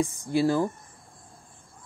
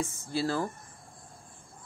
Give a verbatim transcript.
you know,